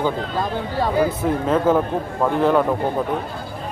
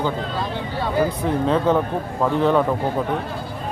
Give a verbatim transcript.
ఒకటి ఫ్రెండ్స్ ఈ మేకలకు పదివేలు అట ఒక్కొక్కటి.